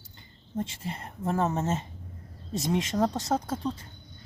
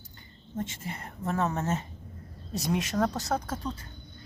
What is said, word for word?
Бачите, вона в мене змішана посадка тут.